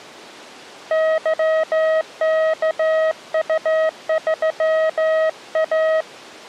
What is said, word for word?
(no speech)